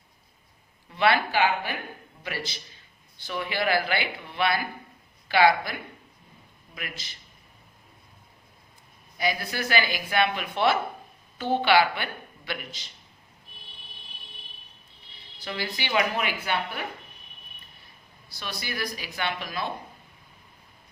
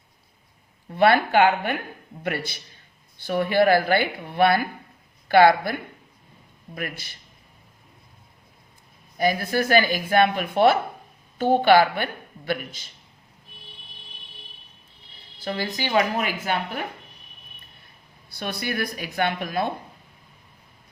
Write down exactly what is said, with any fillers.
one carbon bridge. So here I'll write one carbon bridge. And this is an example for two carbon bridge. So we'll see one more example. So see this example now.